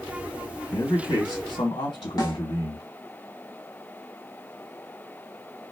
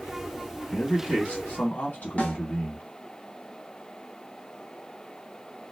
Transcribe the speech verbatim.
In every case, some obstacle intervened.